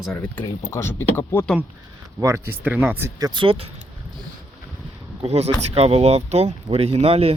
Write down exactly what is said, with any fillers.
Зараз відкрию, покажу під капотом. Вартість тринадцять п'ятсот. Кого зацікавило авто, в оригіналі